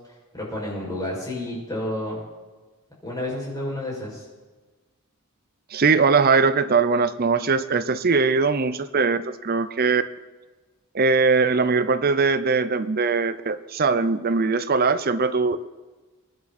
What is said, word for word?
proponen un lugarcito. ¿Una vez has sido uno de esos? Sí, hola Jairo, ¿qué tal? Buenas noches. Este sí, he ido a muchas de estas. Creo que eh, la mayor parte de, de, de, de- de- o sea, de- de mi vida escolar siempre tu,